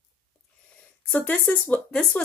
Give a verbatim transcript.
So this is what this was